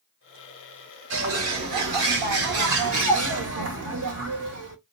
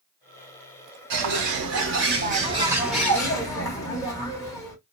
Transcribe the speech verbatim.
(no speech)